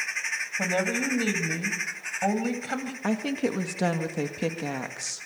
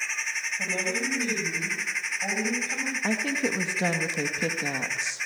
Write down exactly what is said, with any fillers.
Whenever you need me, only come. I think it was done with a pickaxe.